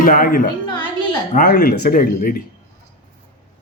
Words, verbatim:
ಇಲ್ಲ ಆಗಿಲ್ಲ ಆಗಲಿಲ್ಲ ಸರಿ ಆಗಲಿಲ್ಲ ಇಡಿ.